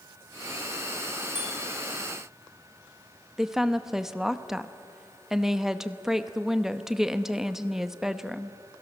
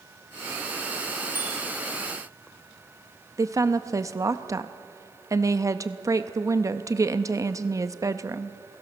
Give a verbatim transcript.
They found the place locked up, and they had to break the window to get into Antonia's bedroom.